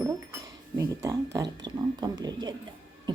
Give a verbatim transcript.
ఇప్పుడు మిగతా కార్యక్రమం కంప్లీట్ చేద్దాం.